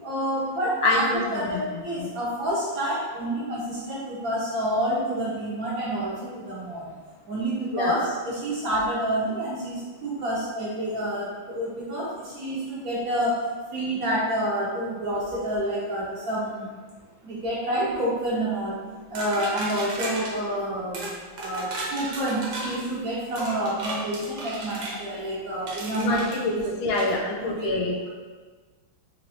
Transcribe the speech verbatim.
Uh, but after that, the thing is, uh, first time only my sister took us all to the V-Mart and also to the mall. Only Yeah. because she started earning and she took us every uh, to, because she used to get uh, free that uh, two grocery uh, like uh, some we get right token and all uh, and also uh, uh, coupon she used to get from our organization like my uh, like uh, in a monthly Multi basis. Yeah, yeah, I totally agree.